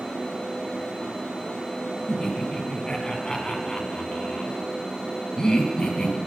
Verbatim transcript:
(no speech)